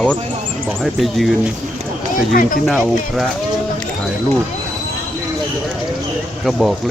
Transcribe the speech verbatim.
รถบอกให้ไปยืนไปยืนที่หน้าองค์พระถ่ายรูปก็บอก